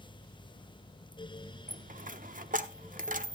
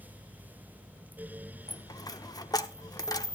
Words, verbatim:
(no speech)